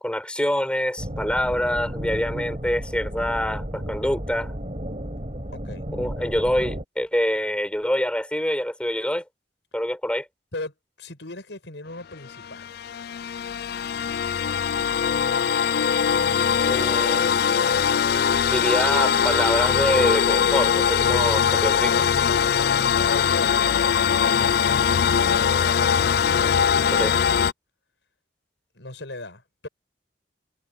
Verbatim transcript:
con acciones, palabras, diariamente, ciertas pues, conductas. Ok. Un- Yo doy, eh, eh, yo doy, ya recibe, ya recibe, yo doy. Creo que es por ahí. Pero si tuvieras que definir uno principal. Diría palabras de, de confort, no sé cómo se lo explico. Ok. No se le da.